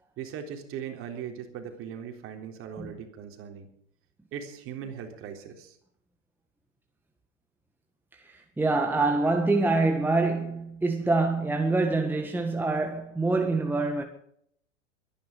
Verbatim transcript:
Research is still in early ages, but the preliminary findings are already concerning. It's human health crisis. Yeah, and one thing I admire is the younger generations are more environment